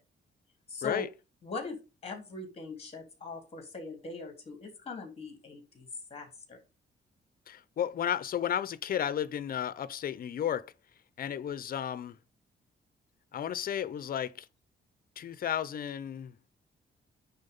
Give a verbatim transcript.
So Right. what if everything shuts off for say a day or two? It's gonna be a disaster. Well, when I so when I was a kid, I lived in uh, upstate New York, and it was um I want to say it was like two thousand.